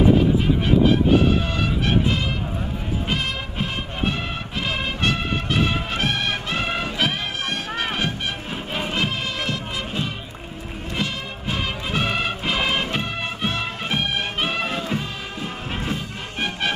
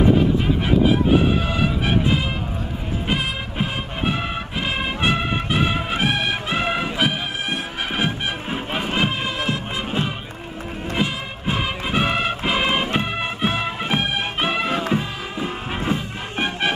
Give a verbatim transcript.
(no speech)